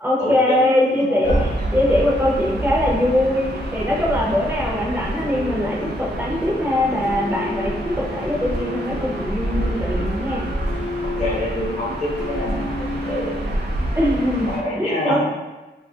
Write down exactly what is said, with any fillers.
Ô kê, chia sẻ chia sẻ một câu chuyện khá là vui. Thì nói chung là bữa nào rảnh rảnh anh em mình lại tiếp tục tám tiếp ha, và bạn lại tiếp tục kể cho tôi nghe mấy câu chuyện vui vui vậy nha. Ô kê, tôi không tiếp cái này để